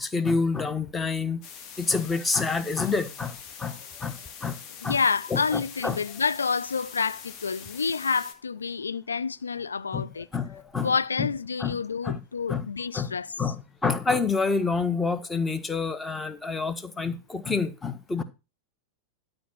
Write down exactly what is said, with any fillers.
schedule, downtime. It's a bit sad, isn't it? Yeah, a little bit, but also practical. We have to be intentional about it. What else do you do to de stress? I enjoy long walks in nature, and I also find cooking to